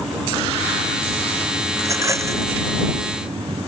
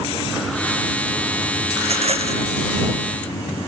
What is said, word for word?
(no speech)